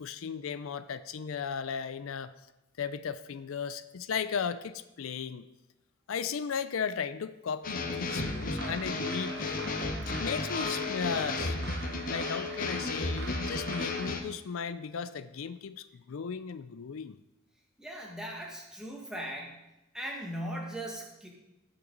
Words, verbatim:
pushing them or touching uh, like in a there with the fingers. It's like uh, kids playing. I seem like uh, trying to copy these moves, and it, it makes me uh, like how can I say? It just make me to smile because the game keeps growing and growing. Yeah, that's true fact, and not just ki-